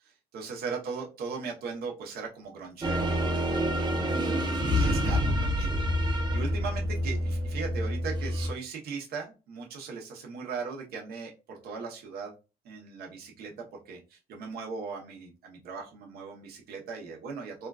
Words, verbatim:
Entonces era todo todo mi atuendo, pues, era como grongero, y y ska, ¿no?, también. Y últimamente que fi fíjate, ahorita que soy ciclista, muchos se les hace muy raro de que ande por toda la ciudad en la bicicleta, porque yo me muevo a mi a mi trabajo, me muevo en bicicleta y, eh, bueno, y a todos